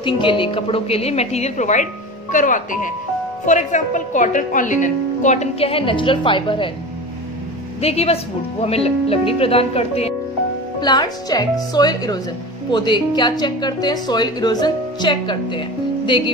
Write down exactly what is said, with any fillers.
के लिए कपड़ों के लिए मटेरियल प्रोवाइड करवाते हैं। फॉर एग्जाम्पल कॉटन और लिनन। कॉटन क्या है? नेचुरल फाइबर है। देखिए बस वुड, वो हमें लकड़ी प्रदान करते हैं। Plants check soil erosion. पौधे क्या चेक करते हैं? सॉइल इरोजन चेक करते हैं। देखिए